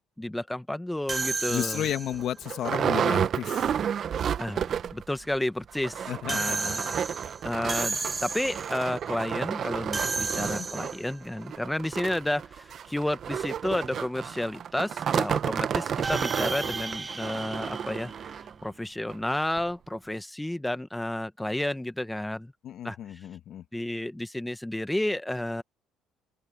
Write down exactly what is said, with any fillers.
Di belakang panggung gitu. Justru yang membuat seseorang menjadi artis. Ah, betul sekali, percis. Nah, eee, tapi, eee, klien kalau untuk bicara klien kan, karena di sini ada keyword di situ ada komersialitas, ya otomatis kita bicara dengan, eee, apa ya, profesional, profesi, dan, eee, klien gitu kan. Mhm Nah, mhm mhm mhm. di di sini sendiri, eee